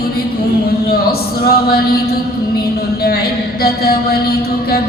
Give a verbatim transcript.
بكم العسر ولتكملوا العدة ولتكبروا